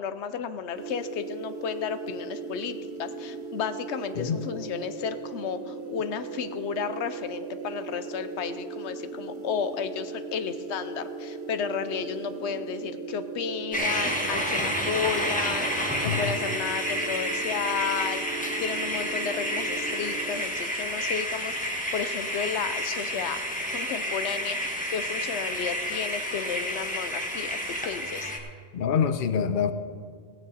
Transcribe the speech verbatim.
normas de la monarquía es que ellos no pueden dar opiniones políticas. Básicamente su función es ser como una figura referente para el resto del país y como decir como, oh, ellos son el estándar, pero en realidad ellos no pueden decir qué opinan, a quién apoyan, no pueden hacer nada controversial, tienen un montón de reglas estrictas. Entonces yo no sé, digamos, por ejemplo, en la sociedad contemporánea, qué funcionalidad tiene tener una monarquía. ¿Tú qué dices? No, no, sí, nada.